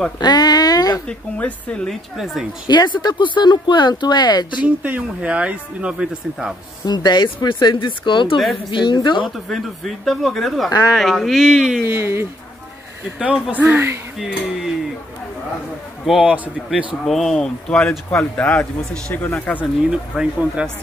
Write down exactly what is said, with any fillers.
Aqui, é... e já fica um excelente presente. E essa tá custando quanto, Ed? trinta e um reais e noventa centavos. Um dez por cento de desconto, um dez por cento vindo. De desconto vendo o vídeo da Vlogueira do Lar. Aí. Claro. Então você Ai. que gosta de preço bom, toalha de qualidade, você chega na Casa Nino, vai encontrar